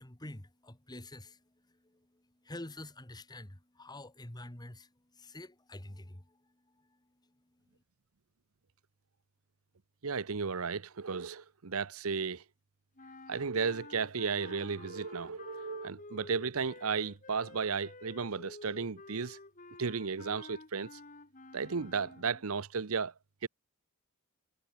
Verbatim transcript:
imprint of places helps us understand how environments shape identity. Yeah, I think you are right because that's a. I think there is a cafe I really visit now, and but every time I pass by, I remember the studying these during exams with friends. I think that that nostalgia